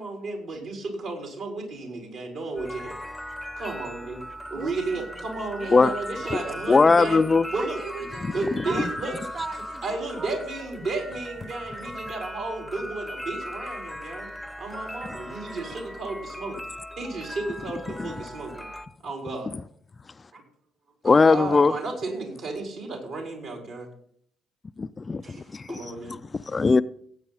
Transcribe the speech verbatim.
Come on, nigga, but you sugarcoating the smoke with these nigga gang doing what you Come on, nigga. Really? Come on, nigga. What? Like what happened, bro? Look, look, look. Hey, look, that mean, that mean, gang, he just got a whole dude with a bitch around him, gang. I'm my mama. He just sugarcoated the smoke. He just sugarcoated the fucking smoke. On God. What happened, bro? I know this nigga Teddy, she like to run him out, gang. Come on, nigga. Uh, yeah.